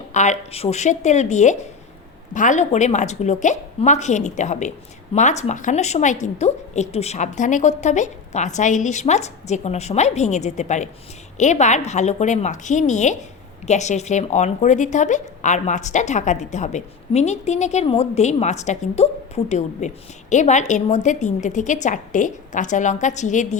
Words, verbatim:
আর সর্ষের তেল দিয়ে ভালো করে মাছগুলোকে মাখিয়ে নিতে হবে। মাছ মাখানোর সময় কিন্তু একটু সাবধানে করতে হবে, কাঁচা ইলিশ মাছ যে কোনো সময় ভেঙে যেতে পারে। এবার ভালো করে মাখিয়ে নিয়ে গ্যাসের ফ্লেম অন করে দিতে হবে আর মাছটা ঢাকা দিতে হবে। মিনিট তিনেকের মধ্যেই মাছটা কিন্তু ফুটে উঠবে। এবার এর মধ্যে তিনটে থেকে চারটে কাঁচা লঙ্কা চিড়ে দিয়ে